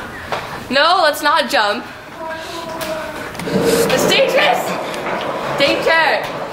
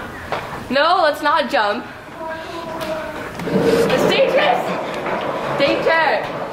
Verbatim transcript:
No, let's not jump. It's dangerous! Danger!